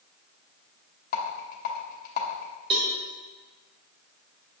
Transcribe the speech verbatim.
(no speech)